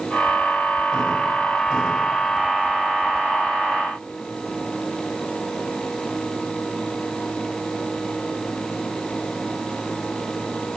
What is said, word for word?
(no speech)